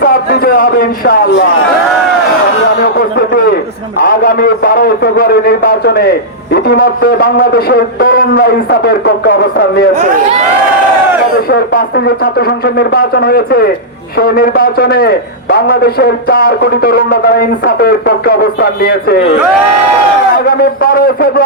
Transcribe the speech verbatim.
বিজয় হবে ইনশাআল্লাহ। আমি উপস্থিতি আগামী বারো ফেব্রুয়ারি নির্বাচনে ইতিমধ্যে বাংলাদেশের তরুণরা ইনসাফের পক্ষে অবস্থান নিয়েছে। বাংলাদেশের পাঁচটি যে ছাত্র সংসদ নির্বাচন হয়েছে সেই নির্বাচনে বাংলাদেশের চার কোটি তরুণরা তারা ইনসাফের পক্ষে অবস্থান নিয়েছে। আগামী বারো ফেব্রুয়ারি